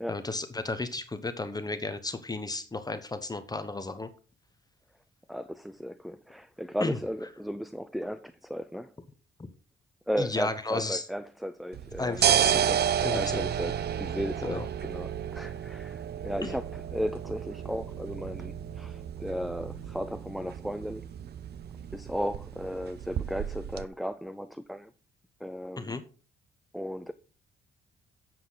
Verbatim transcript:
Damit Ja. das Wetter richtig gut wird, dann würden wir gerne Zucchinis noch einpflanzen und ein paar andere Sachen. Ah, das ist sehr cool. Ja, gerade ist ja so ein bisschen auch die Erntezeit, ne? Äh, Ja, genau, Erntezeit, es sag, ist Erntezeit sage ich. Äh, Einfeldzeit. Einfeldzeit, die Seelzeit, Genau. genau. Ja, ich habe äh, tatsächlich auch, also mein, der Vater von meiner Freundin ist auch äh, sehr begeistert da im Garten immer zugange. Ähm, Mhm. und